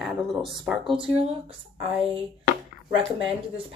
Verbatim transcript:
add a little sparkle to your looks, I recommend this